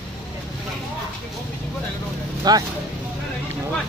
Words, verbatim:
Đây.